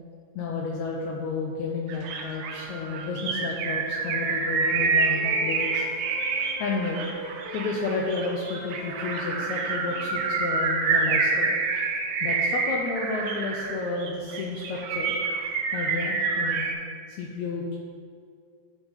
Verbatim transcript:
Nowadays, ultrabook, gaming laptops, uh, business laptops, compatible game and tablets, and many. So this variety allows people to choose exactly what suits um, their lifestyle. Desktop are more or less uh, the same structure. Again, I mean, C P U,